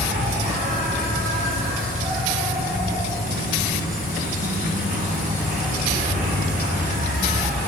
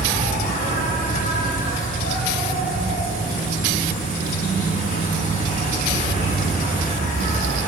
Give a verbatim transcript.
(no speech)